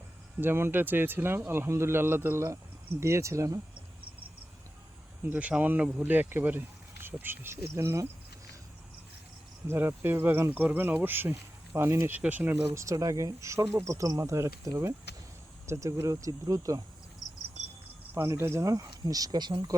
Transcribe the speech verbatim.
যেমনটা চেয়েছিলাম আলহামদুলিল্লাহ আল্লাহ তাআলা দিয়েছিলেন, কিন্তু সামান্য ভুলে একেবারে সব শেষ। এই জন্য যারা পেঁপে বাগান করবেন অবশ্যই পানি নিষ্কাশনের ব্যবস্থাটা আগে সর্বপ্রথম মাথায় রাখতে হবে, যাতে করে অতি দ্রুত পানিটা যেন নিষ্কাশন